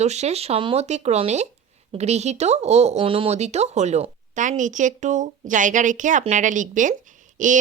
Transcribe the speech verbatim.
সদস্যের সম্মতিক্রমে গৃহীত ও অনুমোদিত হলো। তার নিচে একটু জায়গা রেখে আপনারা লিখবেন